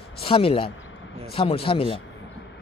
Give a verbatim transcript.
삼 일 날. 네, 삼월 삼 일 날.